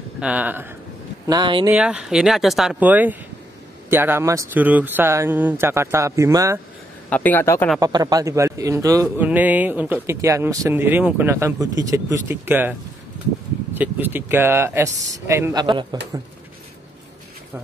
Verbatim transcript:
Nah, nah ini ya, ini ada Starboy Tiara Mas jurusan Jakarta Bima. Tapi nggak tahu kenapa perpal dibalik. Untuk ini untuk titian Mas sendiri menggunakan bodi Jetbus tiga, Jetbus tiga S M apa?